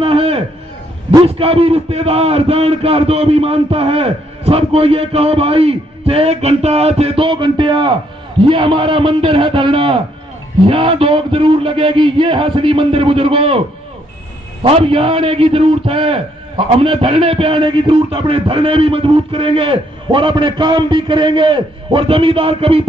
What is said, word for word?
है, जिसका भी रिश्तेदार जानकार जो भी मानता है, सबको ये कहो भाई चाहे एक घंटा चाहे दो घंटे ये हमारा मंदिर है धरना, यहाँ धोख जरूर लगेगी। ये है असली मंदिर बुजुर्गों। अब यहाँ आने की जरूरत है, हमने धरने पे आने की जरूरत है। अपने धरने भी मजबूत करेंगे और अपने काम भी करेंगे। और जमींदार कभी